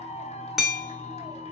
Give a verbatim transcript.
(no speech)